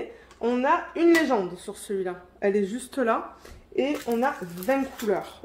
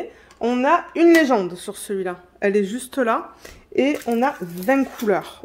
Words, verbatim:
On a une légende sur celui-là. Elle est juste là. Et on a vingt couleurs.